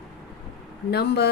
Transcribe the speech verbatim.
number